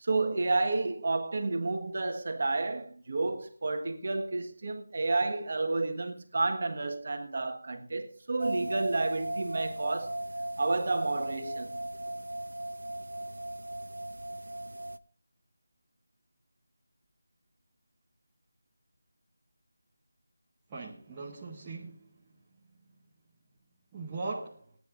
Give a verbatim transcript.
So A I often remove the satire, jokes, political criticism. A I algorithms can't understand the context, so legal liability may cause our the moderation. Fine. And also see what